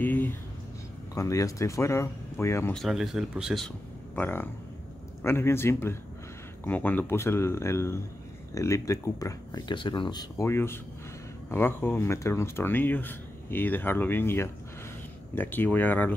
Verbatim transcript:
Y cuando ya esté fuera voy a mostrarles el proceso para... Bueno, es bien simple, como cuando puse el, el, el lip de Cupra. Hay que hacer unos hoyos abajo, meter unos tornillos y dejarlo bien, y ya de aquí voy a agarrar los